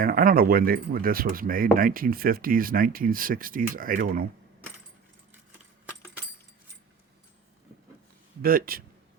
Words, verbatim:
And I don't know when, they, when this was made, nineteen fifties, nineteen sixties, I don't know. But